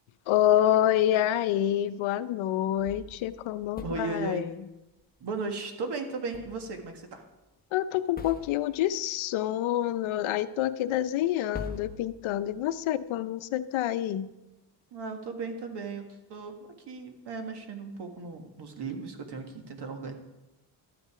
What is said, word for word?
Oi, aí, boa noite, como Oi, oi, vai? oi. Boa noite. Tô bem, tô bem. E você, como é que você tá? Eu tô com um pouquinho de sono, aí tô aqui desenhando e pintando. E você, como você tá aí? Ah, eu tô bem também. Eu tô aqui é, mexendo um pouco no- nos livros que eu tenho aqui, tentando organizar.